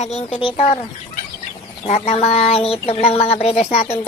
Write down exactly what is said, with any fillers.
nag-incubator. Lahat ng mga iniitlog ng mga breeders natin